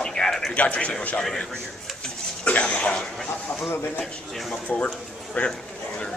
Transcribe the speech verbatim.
You got it. We got your single shot right here. Right here. Up a little bit next. Come up forward. Right here.